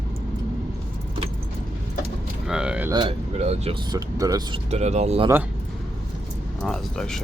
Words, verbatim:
Öyle birazcık sürttüre sürttüre dallara. Az da şöyle.